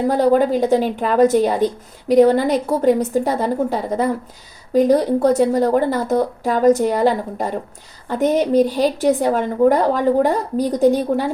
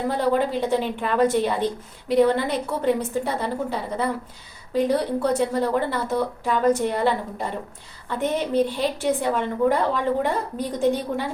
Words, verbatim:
జన్మలో కూడా వీళ్ళతో నేను ట్రావెల్ చేయాలి, మీరు ఎవరన్నా ఎక్కువ ప్రేమిస్తుంటే అది అనుకుంటారు కదా, వీళ్ళు ఇంకో జన్మలో కూడా నాతో ట్రావెల్ చేయాలి అనుకుంటారు. అదే మీరు హేట్ చేసే వాళ్ళని కూడా వాళ్ళు కూడా మీకు తెలియకుండా